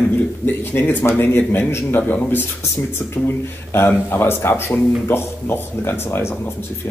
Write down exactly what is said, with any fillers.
Ich nenne jetzt mal Maniac Mansion, da habe ich auch noch ein bisschen was mit zu tun, ähm, aber es gab schon doch noch eine ganze Reihe Sachen auf dem C vier.